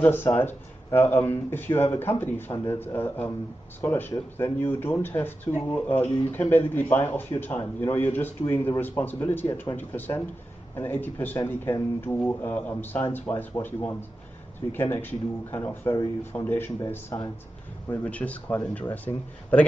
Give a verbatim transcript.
other side, uh, um, if you have a company-funded uh, um, scholarship, then you don't have to. Uh, you, you can basically buy off your time. You know, you're just doing the responsibility at twenty percent, and eighty percent he can do uh, um, science-wise what he wants. So you can actually do kind of very foundation-based science, which is quite interesting. But again,